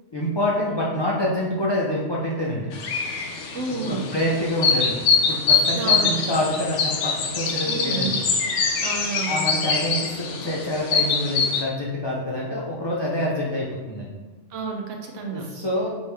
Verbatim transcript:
Important but not urgent కూడా అది ఇంపార్టెంటేనండి. హ్మ్. ప్రయారిటీగా ఉండేది. ఇప్పుడు ప్రస్తుతానికి అవును. అర్జెంట్ కాదు కదా! అని ఫస్ట్ లేదండి. ఆ! అవునవును. మనకి అనిపిస్తది చ చాలా టైం ఉంది. ఇప్పుడు అర్జెంట్ కాదు కదా! అంటే ఒకరోజు అదే అర్జెంట్ అయిపోతుందండి. అవును. ఖచ్చితంగా. సో